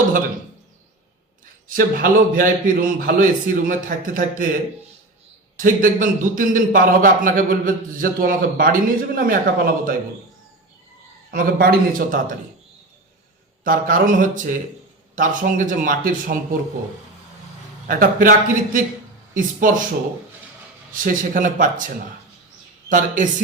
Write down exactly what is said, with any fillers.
ধরেনি। সে ভালো VIP room, ভালো এসি রুমে থাকতে থাকতে ঠিক দেখবেন দু তিন দিন পার হবে, আপনাকে বলবে যে তুই আমাকে বাড়ি নিয়ে যাবি না আমি একা পালাবো, তাই বল, আমাকে বাড়ি নিয়ে চল তাড়াতাড়ি। তার কারণ হচ্ছে তার সঙ্গে যে মাটির সম্পর্ক, একটা প্রাকৃতিক স্পর্শ সে সেখানে পাচ্ছে না। তার এসি